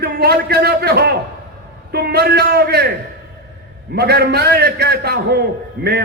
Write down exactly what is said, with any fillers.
तुम वॉल कहने पे हो, तुम मर जाओगे, मगर मैं ये कहता हूं मैं